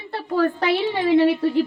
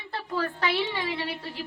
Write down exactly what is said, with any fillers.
पोहोचता येईल नवी नवी तुझी